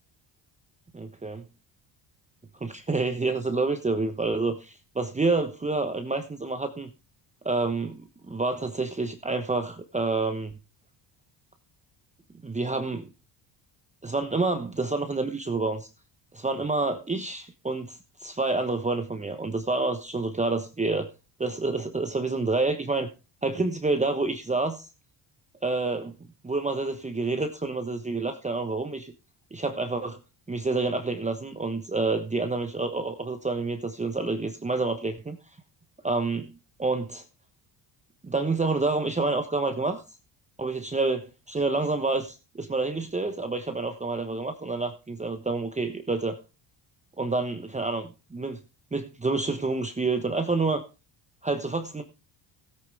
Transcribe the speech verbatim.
Okay. Okay, ja, das glaube ich dir auf jeden Fall. Also, was wir früher halt meistens immer hatten, ähm, war tatsächlich einfach, ähm, wir haben, es waren immer, das war noch in der Mittelstufe bei uns, es waren immer ich und zwei andere Freunde von mir. Und das war immer schon so klar, dass wir, das, es, es war wie so ein Dreieck. Ich meine, halt prinzipiell da, wo ich saß, äh, wurde immer sehr, sehr viel geredet und immer sehr, sehr viel gelacht, keine Ahnung warum. Ich, ich habe einfach mich sehr, sehr gern ablenken lassen und äh, die anderen mich auch, auch, auch dazu animiert, dass wir uns alle jetzt gemeinsam ablenken. Ähm, und dann ging es einfach nur darum, ich habe meine Aufgaben halt gemacht. Ob ich jetzt schnell, schnell oder langsam war, ist, ist mal dahingestellt, aber ich habe meine Aufgaben halt einfach gemacht und danach ging es einfach darum, okay, Leute, und dann, keine Ahnung, mit, mit so mit Stiften rumgespielt und einfach nur halt zu faxen.